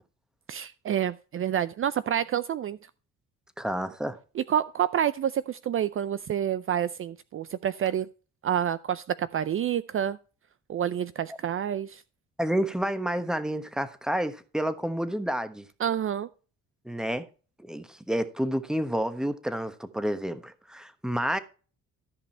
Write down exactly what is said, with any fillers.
É, é verdade. Nossa, a praia cansa muito. Cansa. E qual, qual praia que você costuma ir quando você vai assim? Tipo, você prefere a Costa da Caparica ou a linha de Cascais? A gente vai mais na linha de Cascais pela comodidade, Aham. né? É tudo que envolve o trânsito, por exemplo. Mas